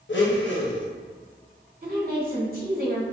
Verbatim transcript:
And I made some teasing